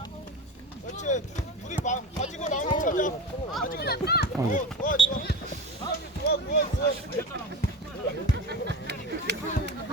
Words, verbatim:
그렇지. 둘이 막 가지고 나오는 찾아. 가지고 나. 어, 좋아, 좋아. 좋아, 좋아, 좋아.